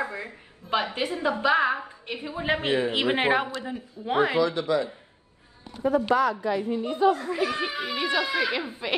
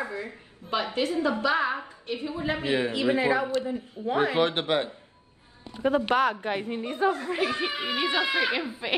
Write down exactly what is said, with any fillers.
But this in the back, if he would let me yeah, even record, it out with an one. Record the back. Look at the back, guys. He needs a freaking, he needs a freaking face.